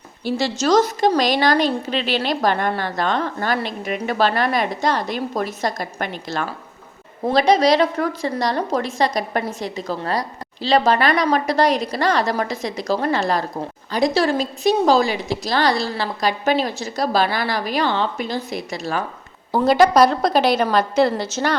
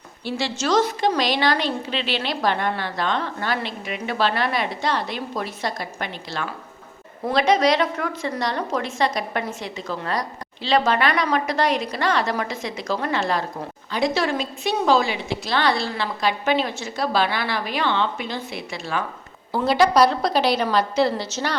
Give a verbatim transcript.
இந்த ஜூஸ்க்கு மெயினான இன்க்ரீடியனே பனானா தான். நான் இன்றைக்கி ரெண்டு பனானா எடுத்து அதையும் பொடிசாக கட் பண்ணிக்கலாம். உங்கள்கிட்ட வேறு ஃப்ரூட்ஸ் இருந்தாலும் பொடிசாக கட் பண்ணி சேர்த்துக்கோங்க. இல்லை பனானா மட்டும் தான் இருக்குன்னா அதை மட்டும் சேர்த்துக்கோங்க, நல்லாயிருக்கும். அடுத்து ஒரு மிக்சிங் பவுல் எடுத்துக்கலாம். அதில் நம்ம கட் பண்ணி வச்சுருக்க பனானாவையும் ஆப்பிளும் சேர்த்துடலாம். உங்கள்கிட்ட பருப்பு கடையிற மத்து இருந்துச்சுன்னா